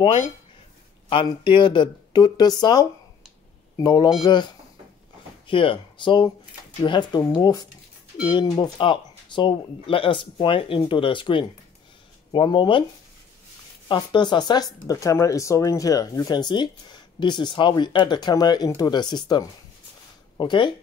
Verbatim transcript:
point until the toot sound no longer here. So you have to move in, move out. So let us point into the screen. One moment. After success, the camera is showing here. You can see this is how we add the camera into the system. Okay,